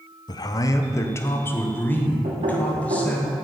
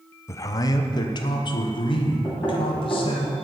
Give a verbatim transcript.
but high up their tops were green, caught the scent